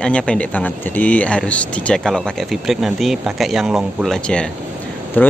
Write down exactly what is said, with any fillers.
hanya pendek banget, jadi harus dicek kalau pakai V-brake nanti pakai yang long pull aja. Terus